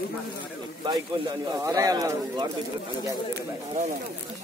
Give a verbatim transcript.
bike को घर भित्र